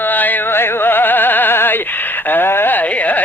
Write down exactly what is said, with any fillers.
Why, why, why?